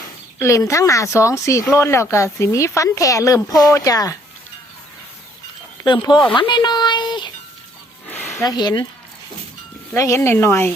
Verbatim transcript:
เล่มทั้งหน้าสองสี่โลนแล้วก็สิมีฟันแท้เริ่มโผล่จ้ะเริ่มโผล่ออกมาหน่อยๆแล้วเห็นแล้วเห็นหน่อย